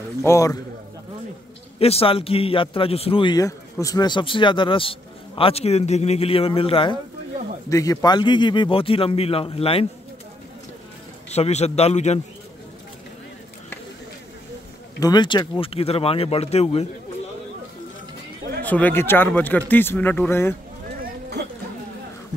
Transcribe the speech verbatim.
और इस साल की यात्रा जो शुरू हुई है उसमें सबसे ज़्यादा रस आज के दिन देखने के लिए हमें मिल रहा है। देखिए पालकी की भी बहुत ही लंबी लाइन, सभी श्रद्धालु जन धूमिल चेक पोस्ट की तरफ आगे बढ़ते हुए सुबह के चार बजकर तीस मिनट हो रहे हैं।